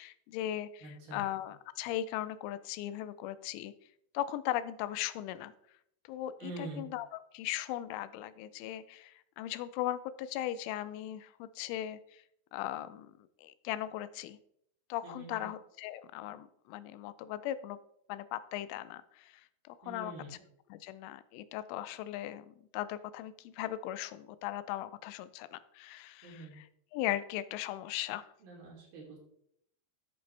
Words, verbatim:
যে আ আচ্ছা। আচ্ছা এই কারণে করেছি, এভাবে করেছি। তখন তারা কিন্তু আবার শোনে না। তো এটা হুম, কিন্তু আমার ভীষণ রাগ লাগে যে আমি যখন প্রমাণ করতে চাই যে আমি হচ্ছে আম এ কেন করেছি, হু, তখন হু, হু, তারা হচ্ছে আমার মানে মতবাদে কোনো মানে পাত্তাই দেয় না। তখন আমার হুম। কাছে মনে হয় যে না, এটা তো আসলে তাদের কথা আমি কিভাবে করে শুনবো? তারা তো আমার কথা শুনছে না। হু, হু। এই আরকি একটা সমস্যা। না, না আসলেই বুঝ